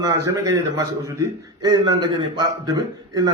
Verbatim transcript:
On n'a jamais gagné de match aujourd'hui et il n'en gagnera pas demain.